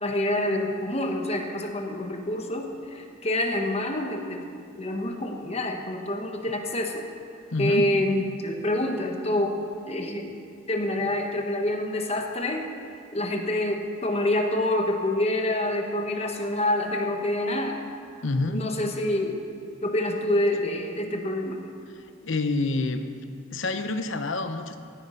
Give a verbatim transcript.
tragedia común, no sé, qué pasa con los recursos, quedan en manos de, de, de las mismas comunidades, cuando todo el mundo tiene acceso. Uh-huh. Eh, pregunta, ¿esto eh, terminaría, terminaría en un desastre? ¿La gente tomaría todo lo que pudiera de forma irracional hasta que no quede nada? Uh-huh. No sé si, ¿qué opinas tú de, de, de este problema? Eh, o sea, yo creo que se ha dado muchas